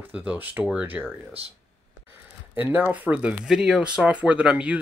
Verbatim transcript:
both of those storage areas. And now for the video software that I'm using.